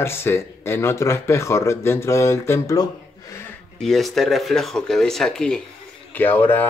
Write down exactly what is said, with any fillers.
en otro espejo dentro del templo, y este reflejo que veis aquí, que ahora